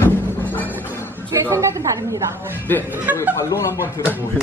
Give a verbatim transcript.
제 생각은 다릅니다. 네, 저희 반론 한번 들어보겠습니다.